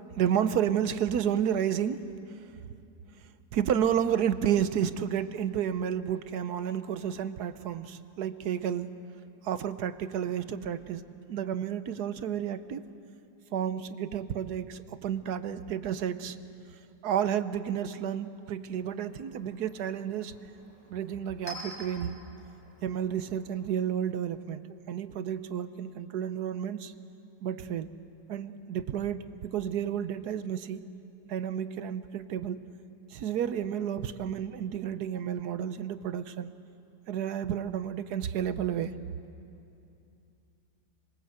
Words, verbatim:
Demand for M L skills is only rising. People no longer need PhDs to get into M L bootcamp. Online courses and platforms like Kaggle offer practical ways to practice. The community is also very active. Forums, GitHub projects, open data, data sets all help beginners learn quickly. But I think the biggest challenge is bridging the gap between M L research and real world development. Many projects work in controlled environments but fail when deployed because real world data is messy, dynamic, and unpredictable. This is where M L ops come in, integrating M L models into production in a reliable, automatic, and scalable way.